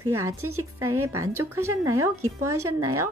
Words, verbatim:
그 아침 식사에 만족하셨나요? 기뻐하셨나요?